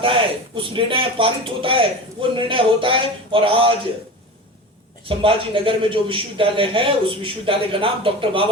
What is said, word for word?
है, उस निर्णय पारित होता है, वो निर्णय होता है। और आज संभाजी नगर में जो विश्वविद्यालय है, उस विश्वविद्यालय का नाम डॉक्टर बाबा